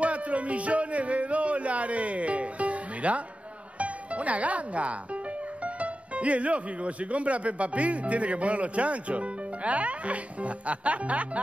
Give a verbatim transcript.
cuatro millones de dólares. Mirá, una ganga. Y es lógico, si compra Peppa Pig, tiene que poner los chanchos.